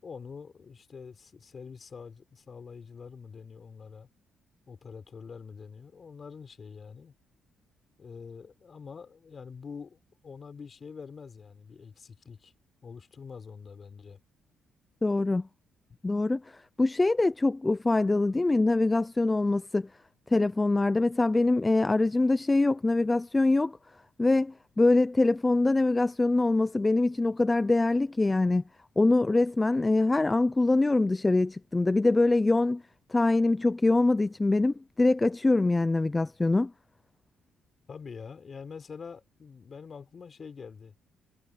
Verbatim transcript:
Onu işte s- servis sağ- sağlayıcıları mı deniyor onlara, operatörler mi deniyor? Onların şeyi yani. Ee, ama yani bu ona bir şey vermez yani bir eksiklik oluşturmaz onda bence. Doğru. Doğru. Bu şey de çok faydalı değil mi? Navigasyon olması telefonlarda. Mesela benim e, aracımda şey yok, navigasyon yok ve böyle telefonda navigasyonun olması benim için o kadar değerli ki yani. Onu resmen e, her an kullanıyorum dışarıya çıktığımda. Bir de böyle yön tayinim çok iyi olmadığı için benim direkt açıyorum yani navigasyonu. Tabii ya. Yani mesela benim aklıma şey geldi.